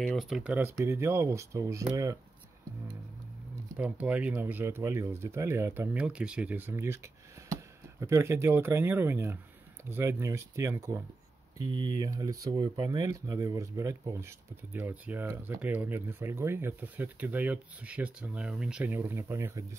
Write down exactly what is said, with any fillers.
Я его столько раз переделывал, что уже там половина уже отвалилась деталей, а там мелкие все эти эс эм ди-шки. Во-первых, я делал экранирование, заднюю стенку и лицевую панель. Надо его разбирать полностью, чтобы это делать. Я заклеил медной фольгой. Это все-таки дает существенное уменьшение уровня помех от дисплея.